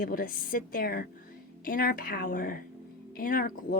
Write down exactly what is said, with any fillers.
able to sit there in our power, in our glory.